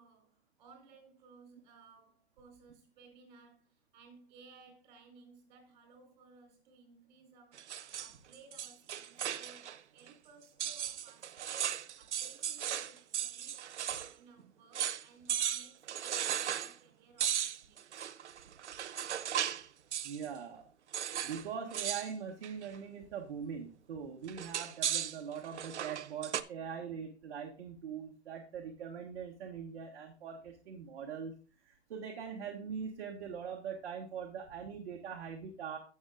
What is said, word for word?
uh, online close, uh, courses, webinar, and A I trainings that allow for us to increase our upgrade our skills or help us to a faster updating and excellence in our work and that makes our career opportunity. Yeah, because A I and machine learning is the booming, so we have developed a lot of the chatbots, A I rate- writing tools, that the recommendation engine and forecasting models. So they can help me save a lot of the time for the any data heavy task